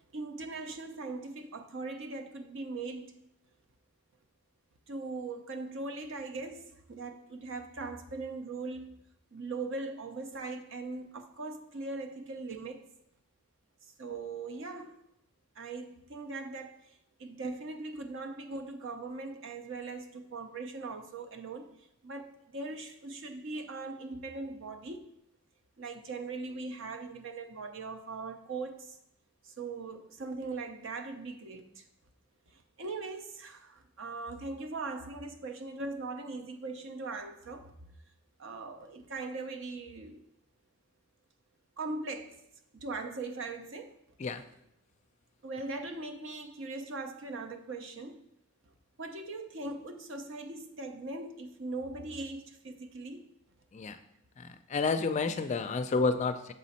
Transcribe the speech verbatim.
international scientific authority that could be made to control it, I guess, that would have transparent rule, global oversight, and of course, clear ethical limits. So yeah, I think that that it definitely could not be go to government as well as to corporation also alone, but there sh- should be an independent body. Like generally, we have independent body of our courts, so something like that would be great. Anyways, uh, thank you for asking this question. It was not an easy question to answer. Uh, it kind of very complex to answer, if I would say. Yeah. Well, that would make me curious to ask you another question. What did you think? Would society stagnant if nobody aged physically? Yeah. Uh, and as you mentioned, the answer was not